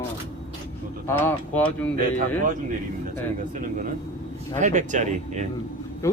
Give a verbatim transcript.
아, 고화중 레일. 네, 다 고화중 레일입니다. 네. 저희가 쓰는 거는 팔백짜리. 예. 음.